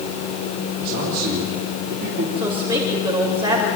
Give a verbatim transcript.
To speak, but on Saturday.